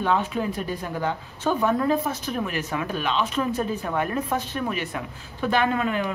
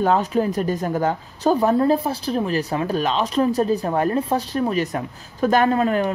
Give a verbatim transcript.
లాస్ట్లో ఇన్సర్ట్ చేసాం కదా, సో వన్ నుండే ఫస్ట్ రిమూవ్ చేస్తాం, అంటే లాస్ట్లో ఇన్సర్ట్ చేసిన వాల్యూని ఫస్ట్ రిమూవ్ చేస్తాం. సో దాన్ని మనం